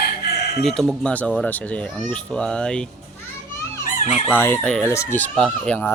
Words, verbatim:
hindi tumugma sa oras kasi ang gusto ay ng client ay alas diyes pa. Ay ang